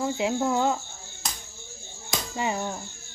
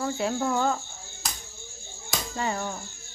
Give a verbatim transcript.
con chém bò lại rồi